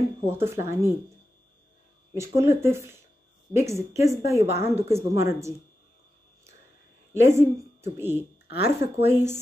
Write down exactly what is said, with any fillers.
هو طفل عنيد، مش كل طفل بيكذب كذبة يبقى عنده كذب مرضي. لازم تبقي عارفة كويس